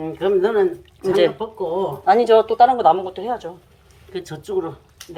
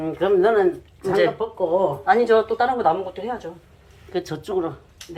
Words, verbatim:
음, 그럼 너는 장갑 벗고. 아니죠. 또 다른 거 남은 것도 해야죠. 그 저쪽으로.